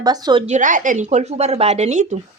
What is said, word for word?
Bassoo jiraadhani kolfuu barbaadaniitu.